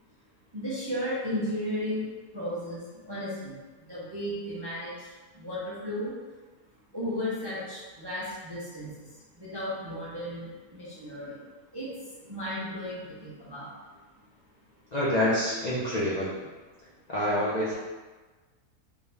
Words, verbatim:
The sheer engineering process, honestly, the way they managed water flow over such vast distances without modern machinery. It's mind blowing to think about. Oh, that's incredible. I always